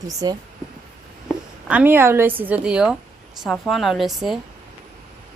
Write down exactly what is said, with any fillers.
ধুছে আমিও আউলাইছি যদিও সাফন আউলাইছে